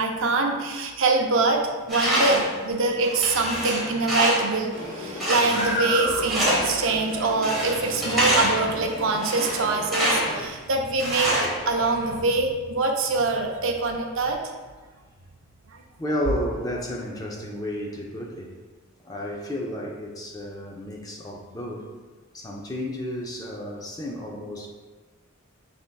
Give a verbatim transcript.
I can't help but wonder whether it's something inevitable, like the way seasons change, or if it's more about like conscious choices that we make along the way. What's your take on that? Well, that's an interesting way to put it. I feel like it's a mix of both. Some changes uh, seem almost